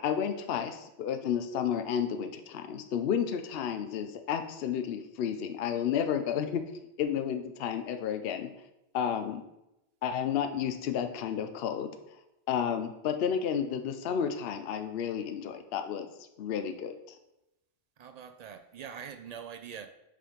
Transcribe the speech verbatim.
I went twice, both in the summer and the winter times. The winter times is absolutely freezing. I will never go in the winter time ever again. Um, I am not used to that kind of cold. Um, but then again, the, the summertime I really enjoyed. That was really good. How about that? Yeah, I had no idea.